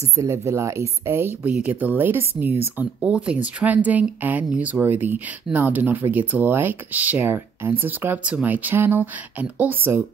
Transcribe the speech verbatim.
Cecile Villa S A, where you get the latest news on all things trending and newsworthy. Now, do not forget to like, share, and subscribe to my channel, and also